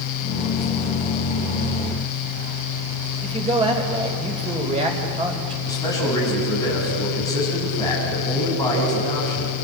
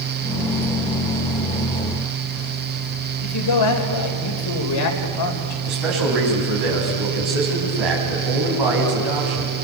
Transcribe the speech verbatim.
If you go that way, mutual will react to carbon. A special reason for this will consist of the fact that only by its adoption